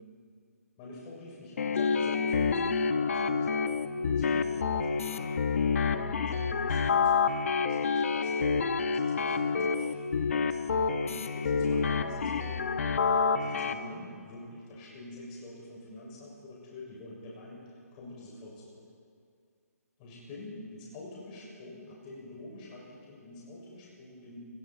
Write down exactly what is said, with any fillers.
Meine Frau rief mich an. Wirklich, da stehen sechs Leute vom Finanzamt vor der Tür, die wollen hier rein, komm bitte sofort zurück. Und ich bin ins Auto gesprungen, habe denen im Büro Bescheid gegeben, ins Auto gesprungen, bin